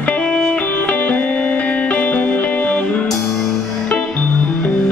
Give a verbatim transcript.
(no speech)